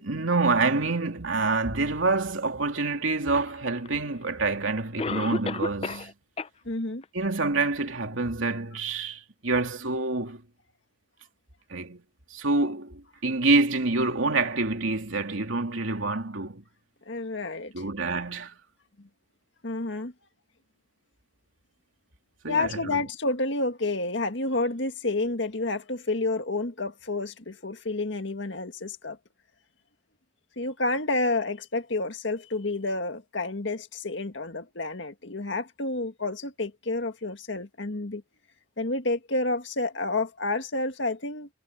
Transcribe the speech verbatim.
No, I mean, uh, there was opportunities of helping, but I kind of ignored because Mm-hmm. you know sometimes it happens that you are so like so engaged in your own activities that you don't really want to Right. do that. Mm-hmm. So Yeah, yeah, so that was. that's totally okay. Have you heard this saying that you have to fill your own cup first before filling anyone else's cup? So you can't uh, expect yourself to be the kindest saint on the planet. You have to also take care of yourself, and be, when we take care of se- of ourselves, I think